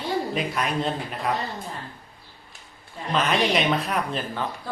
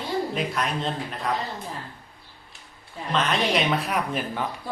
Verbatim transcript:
เลขท้ายเงินนะครับหมายังไงมาคาบเงินเนาะ